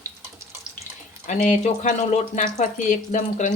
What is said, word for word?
અને ચોખાનો લોટ નાખવાથી એકદમ ક્રંચી